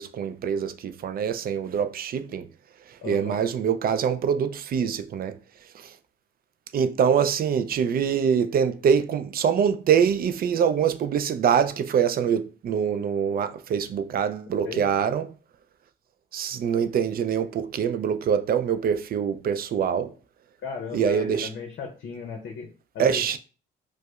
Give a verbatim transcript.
com empresas que fornecem o dropshipping, uhum. é, mas o meu caso é um produto físico, né? Então, assim, tive, tentei, só montei e fiz algumas publicidades, que foi essa no, no, no Facebook Ads, bloquearam. Não entendi nenhum porquê, me bloqueou até o meu perfil pessoal. Caramba, e aí eu deixei... é meio chatinho, né? Tem que... É,